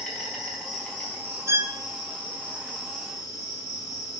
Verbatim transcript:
(no speech)